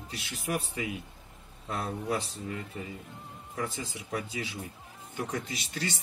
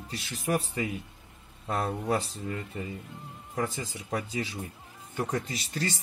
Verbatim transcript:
тысяча шестьсот стоит, а у вас это, процессор поддерживает только тысяча триста